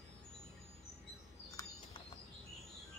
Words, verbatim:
(no speech)